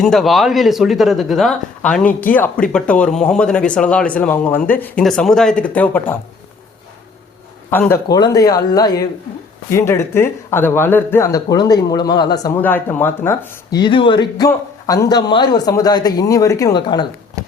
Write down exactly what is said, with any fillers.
இந்த வாழ்வியலை சொல்லித்தரதுக்கு தான் அன்னைக்கு அப்படிப்பட்ட ஒரு முகமது நபி ஸல்லல்லாஹு அலைஹி வஸல்லம் அவங்க வந்து இந்த சமுதாயத்துக்கு தேவைப்பட்டாங்க. அந்த குழந்தைய அல்லாஹ் ஈன்றெடுத்து அதை வளர்த்து அந்த குழந்தை மூலமாக அல்லாஹ் சமுதாயத்தை மாற்றினா இது வரைக்கும் அந்த மாதிரி ஒரு சமுதாயத்தை இன்னி வரைக்கும் இவங்க காணல.